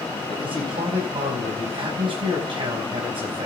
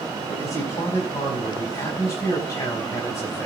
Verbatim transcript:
As he plotted onward, the atmosphere of town had its effect.